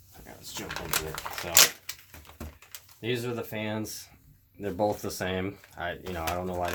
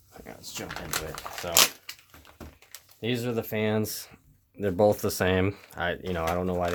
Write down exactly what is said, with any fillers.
Let's jump into it. So these are the fans. They're both the same. I, you know, I don't know why